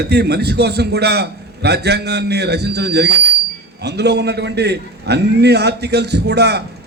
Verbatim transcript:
ప్రతి మనిషి కోసం కూడా రాజ్యాంగాన్ని రచించడం జరిగింది. అందులో ఉన్నటువంటి అన్ని ఆర్టికల్స్ కూడా